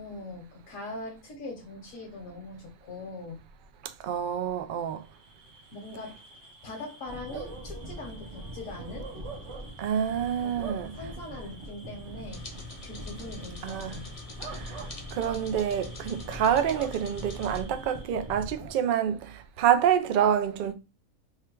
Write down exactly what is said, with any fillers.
어, 그 가을 특유의 정취도 너무 좋고 어, 어. 뭔가 바닷바람이 춥지도 않고 덥지도 않은 아, 선선한 느낌 때문에 그 기분이 되게 좋아요. 아. 그런데 그 가을에는 그런데 좀 안타깝게 아쉽지만 바다에 들어가긴 좀